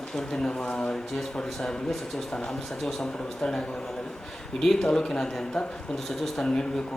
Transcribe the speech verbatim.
ಇವತ್ತು ನಮ್ಮ G S Patil ಸಾಹೇಬರಿಗೆ ಸಚಿವ ಸ್ಥಾನ ಅಂದರೆ ಸಚಿವ ಸಂಪುಟ ವಿಸ್ತರಣೆ ಆಗುವ ಹಿಡೀ ತಾಲೂಕಿನಾದ್ಯಂತ ಒಂದು ಸಚಿವ ಸ್ಥಾನ ನೀಡಬೇಕು